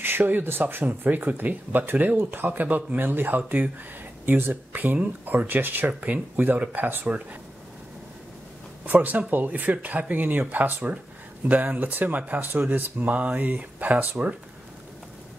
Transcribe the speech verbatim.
show you this option very quickly, but today we'll talk about mainly how to use a pin or gesture pin without a password. For example, if you're typing in your password, then let's say my password is my password,